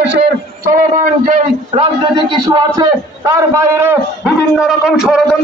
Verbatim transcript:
দেশের চলমান যে রাজনৈতিক ইস্যু আছে তার বাইরে বিভিন্ন রকম ষড়যন্ত্র